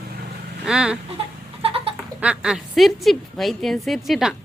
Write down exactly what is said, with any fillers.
ஆ ஆ சிரிச்சு வைத்தியம் சிரிச்சிட்டான்.